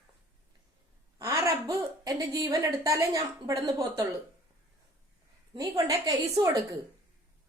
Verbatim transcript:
ആ റബ്ബ് എന്റെ ജീവൻ എടുത്താലേ ഞാൻ ഇവിടെ നിന്ന് പോത്തുള്ളൂ. നീ കൊണ്ടേ കേസ് കൊടുക്ക്.